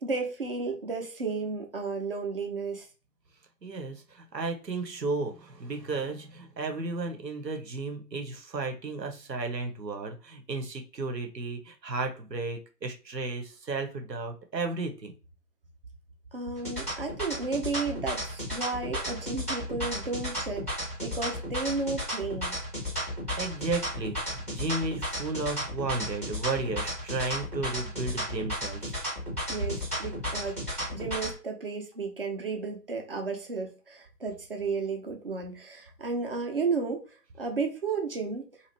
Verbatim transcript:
They feel the same uh, loneliness. Yes, I think so because everyone in the gym is fighting a silent war: insecurity, heartbreak, stress, self doubt, everything. Um, I think maybe that's why uh, gym people don't sit because they know pain. Exactly, gym is full of wounded warriors trying to rebuild themselves. Yes, because gym is the place we can rebuild the, ourselves. That's a really good one. And uh, you know, uh, before gym,